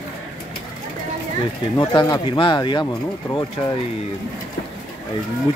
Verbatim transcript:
este, no tan afirmada, digamos, ¿no? Trocha y... Eh,